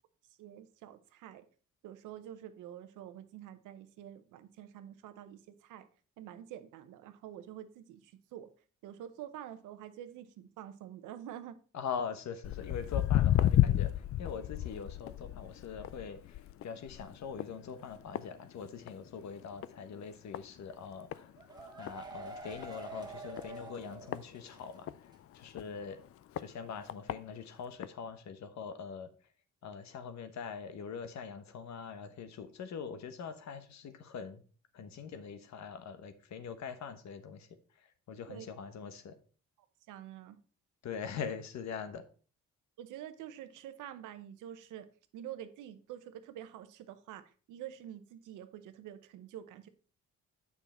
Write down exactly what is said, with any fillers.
一些小菜，有时候就是比如说我会经常在一些软件上面刷到一些菜，还蛮简单的，然后我就会自己去做。有时候做饭的时候，我还觉得自己挺放松的。哦，是是是，因为做饭的话就感觉，因为我自己有时候做饭，我是会比较去享受我这种做饭的环节啦。就我之前有做过一道菜，就类似于是呃呃呃肥牛，然后就是肥牛和洋葱去炒嘛，就是就先把什么肥牛拿去焯水，焯完水之后，呃呃下后面再油热下洋葱啊，然后可以煮。这就我觉得这道菜就是一个很很经典的一菜啊，呃，like 肥牛盖饭之类的东西，我就很喜对，欢这么吃。好香啊！对，是这样的。我觉得就是吃饭吧，你就是你如果给自己做出一个特别好吃的话，一个是你自己也会觉得特别有成就感，就